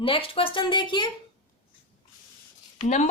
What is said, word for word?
next question देखिए, number